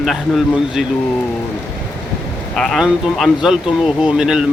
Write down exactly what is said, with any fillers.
نحن المنزلون أأنتم أنزلتموه من الم